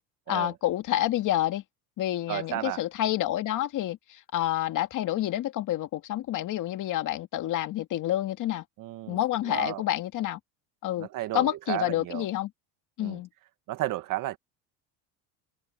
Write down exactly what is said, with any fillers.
Ờ, Ờ. cụ thể bây giờ đi, vì, à, Rồi, những sao cái nào? sự thay đổi đó thì, ờ, đã thay đổi gì đến với công việc và cuộc sống của bạn? Ví dụ như bây giờ bạn tự làm thì tiền lương như thế nào? Ừm, Mối quan hệ của nó bạn như thế nào? Ừ, nó thay có đổi mất gì khá và là được cái nhiều. gì hông? Ừm, Ừm. nó thay đổi khá là